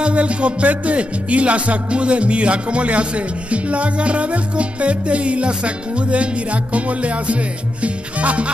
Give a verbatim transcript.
del copete y la sacude, mira cómo le hace. La agarra del copete y la sacude, mira cómo le hace.